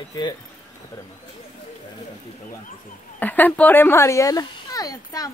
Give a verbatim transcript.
Hay que... Espérame, espérame tantito, aguante, sí. Pobre Mariela. Ay, estamos.